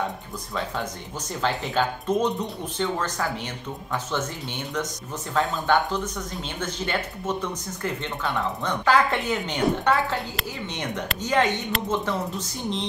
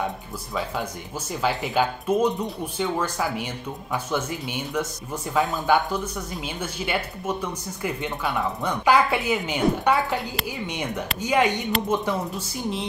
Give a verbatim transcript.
sabe que você vai fazer. Você vai pegar todo o seu orçamento, as suas emendas, e você vai mandar todas essas emendas direto pro botão de se inscrever no canal. Mano, taca ali emenda, taca ali emenda. E aí no botão do sininho